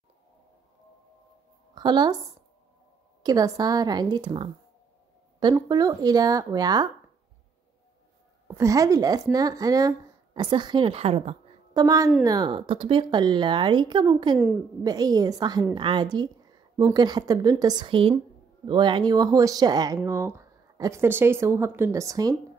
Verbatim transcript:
خلاص كذا صار عندي تمام. بنقله إلى وعاء، وفي هذه الأثناء أنا أسخن الحرضة. طبعا تطبيق العريكة ممكن بأي صحن عادي، ممكن حتى بدون تسخين، ويعني وهو الشائع إنه أكثر شيء يسووها بدون تسخين.